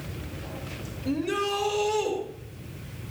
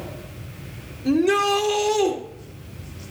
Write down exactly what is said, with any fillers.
No!